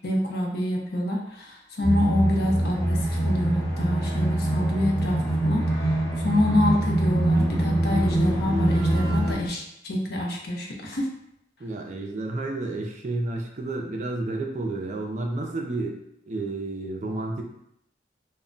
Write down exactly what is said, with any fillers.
diye kurabiye yapıyorlar. Sonra o biraz agresif oluyor, hatta şöyle saldırıyor etrafa falan. Sonra onu alt ediyorlar. Bir de hatta ejderha var. Ejderha da eşekle aşk yaşıyor. Ya ejderhayla eşeğin aşkı da biraz garip oluyor ya. Onlar nasıl bir e, romantik